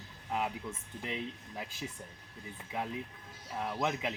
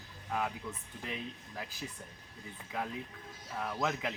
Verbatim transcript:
uh, because today, like she said, it is garlic, uh, World Garlic